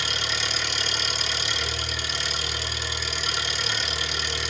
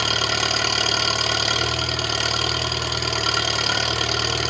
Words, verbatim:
(no speech)